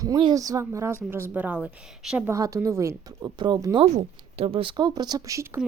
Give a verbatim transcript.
ми з вами разом розбирали ще багато новин про обнову, то обов'язково про це пишіть коментарі.